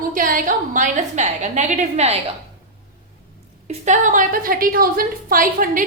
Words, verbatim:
वो क्या आएगा, माइनस में आएगा, नेगेटिव में आएगा। इस तरह हमारे पास थर्टी थाउजेंड फाइव हंड्रेड